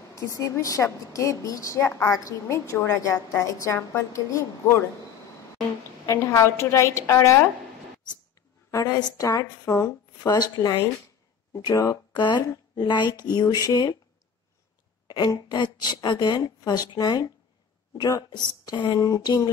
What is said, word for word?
किसी भी शब्द के बीच या आखिरी में जोड़ा जाता है। एग्जाम्पल के लिए गुड़। एंड हाउ टू राइट अड़ा? अड़ा start from first line, draw curve like U shape and touch again first line, draw standing